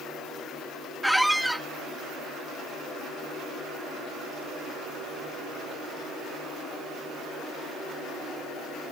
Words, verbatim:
(no speech)